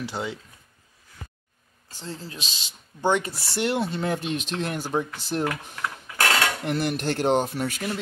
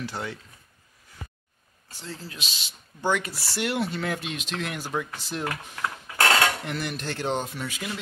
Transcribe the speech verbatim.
tight. So you can just break the seal. You may have to use two hands to break the seal, and then take it off. And there's going to be